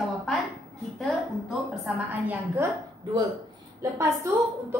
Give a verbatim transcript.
Jawapan kita untuk persamaan yang kedua. Lepas tu untuk